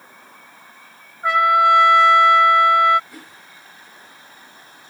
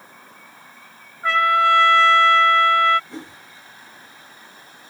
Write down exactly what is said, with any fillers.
(no speech)